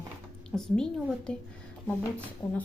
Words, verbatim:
змінювати. Мабуть, у нас